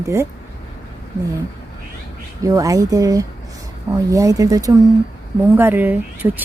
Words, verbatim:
듯. 네. 요 아이들, 어, 이 아이들도 좀 뭔가를 조치